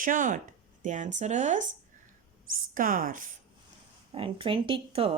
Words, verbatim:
shirt. The answer is scarf. And twenty-third.